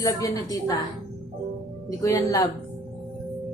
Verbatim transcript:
Love yan ni tita. Hindi ko yan love.